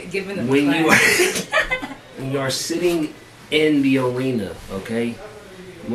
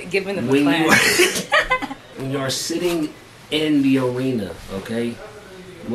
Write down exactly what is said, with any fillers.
Given the when you are, when you are sitting in the arena, okay?